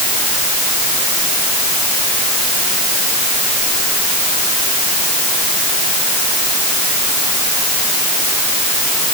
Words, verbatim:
(no speech)